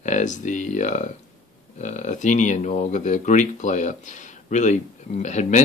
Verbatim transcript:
as the uh, uh, Athenian or the Greek player really had meant